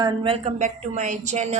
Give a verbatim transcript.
and welcome back to my channel.